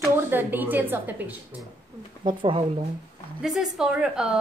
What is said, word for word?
store the details of the patient. But for how long? This is for uh,